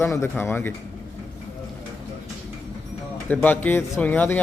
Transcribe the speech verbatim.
ਤੁਹਾਨੂੰ ਦਿਖਾਵਾਂਗੇ। ਤੇ ਬਾਕੀ ਸੂਈਆਂ ਦੀਆਂ